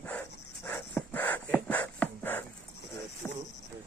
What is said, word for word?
Okay?